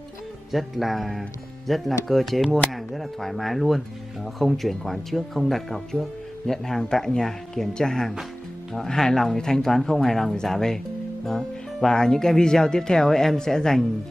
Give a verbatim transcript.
rất là rất là cơ chế mua hàng rất là thoải mái luôn. Đó, không chuyển khoản trước, không đặt cọc trước, nhận hàng tại nhà, kiểm tra hàng. Đó, hài lòng thì thanh toán, không hài lòng thì trả về. Đó. Và những cái video tiếp theo ấy, em sẽ dành